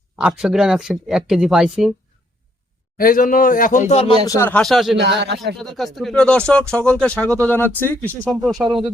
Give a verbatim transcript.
আটশো গ্রাম একশো এক কেজি পাইছি। এই জন্য এখন তো আর মানুষ আর হাসাহাসি না। দর্শক সকলকে স্বাগত জানাচ্ছি কৃষি সম্প্রসারণ